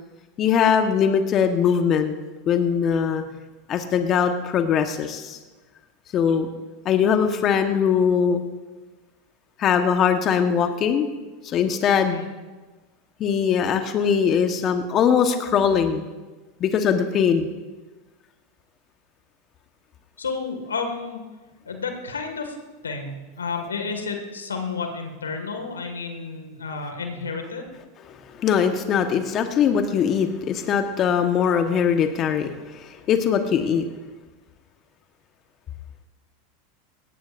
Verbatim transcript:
You have limited movement when uh, as the gout progresses. So I do have a friend who have a hard time walking. So instead, he actually is um, almost crawling because of the pain. No, it's not. It's actually what you eat. It's not uh, more of hereditary. It's what you eat.